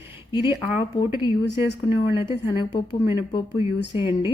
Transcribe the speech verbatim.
ఇది ఆ పూటకి యూజ్ చేసుకునే వాళ్ళైతే శనగపప్పు మినపప్పు యూజ్ చేయండి.